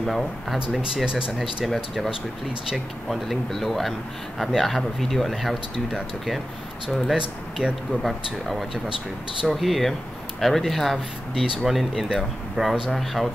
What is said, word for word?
Email. I had to link C S S and H T M L to JavaScript. Please check on the link below. I'm, I mean, I have a video on how to do that. Okay, so let's get go back to our JavaScript. So here I already have this running in the browser. How